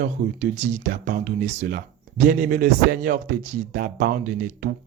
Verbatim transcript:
te dit d'abandonner cela. Bien-aimé, le Seigneur te dit d'abandonner tout